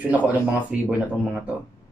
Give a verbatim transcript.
Yun ako, anong mga flavor na tong mga to.